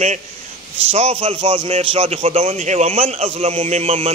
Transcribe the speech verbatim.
में साफ अल्फाज में इरशाद खुदावंद है, वमन अज़लमु मिम्मन